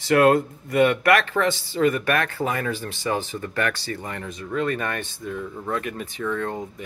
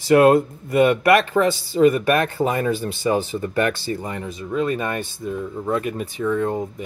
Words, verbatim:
So the backrests, or the back liners themselves, so the back seat liners are really nice. They're a rugged material. They